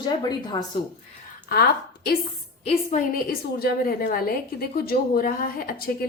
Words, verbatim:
ऊर्जा है बड़ी धांसू। आप इस इस महीने इस ऊर्जा में रहने वाले हैं कि देखो जो हो रहा है अच्छे के